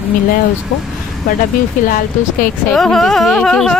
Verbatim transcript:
मिला है उसको, बट अभी फ़िलहाल तो उसका एक्साइटमेंट इसलिए है कि